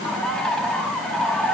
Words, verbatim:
(no speech)